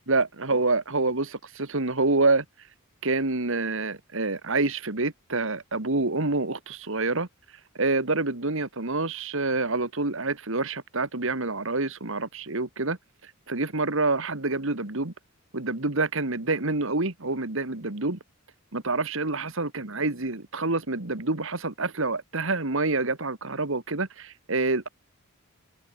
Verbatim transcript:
لا، هو هو بص قصته ان هو كان آه، آه، عايش في بيت آه، ابوه وامه واخته الصغيره. آه، ضارب الدنيا طناش، آه، على طول قاعد في الورشه بتاعته بيعمل عرايس وما اعرفش ايه وكده. فجه في مره حد جاب له دبدوب، والدبدوب ده كان متضايق منه قوي، هو متضايق من الدبدوب. ما تعرفش ايه اللي حصل، كان عايز يتخلص من الدبدوب وحصل قفله وقتها، الميه جت على الكهرباء وكده. آه،